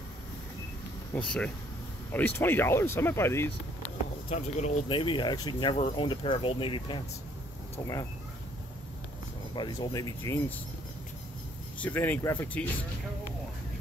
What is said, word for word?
We'll see. Are these twenty dollars? I might buy these. All the times I go to Old Navy, I actually never owned a pair of Old Navy pants until now. So I'll buy these Old Navy jeans. See if they have any graphic tees.